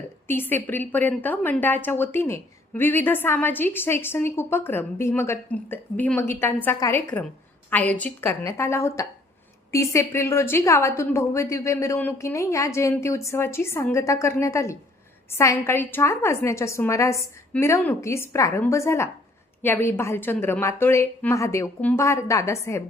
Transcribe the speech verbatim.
तीस एप्रिल पर्यंत मंडळाच्या वतीने विविध सामाजिक शैक्षणिक उपक्रम, भीमगीत भीमगीतांचा कार्यक्रम आयोजित करण्यात आला होता। तीस एप्रिल रोजी गावातून भव्य दिव्य मिरवणुकीने या जयंती उत्सवाची सांगता करण्यात आली। सायंकाळी चार वाजण्याच्या सुमारास मिरवणुकीस प्रारंभ झाला। यावेळी भालचंद्र मातोळे, महादेव कुंभार, दादासाहेब